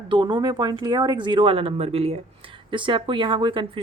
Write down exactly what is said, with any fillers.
दोनों में पॉइंट लिया है और एक ज़ीरो वाला नंबर भी लिया है, जिससे आपको यहाँ कोई कन्फ्यूजन